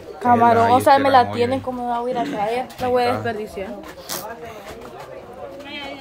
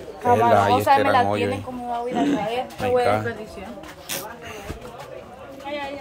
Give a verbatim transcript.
Camarón, o sea, me la tiene como agua y la voy a desperdiciar.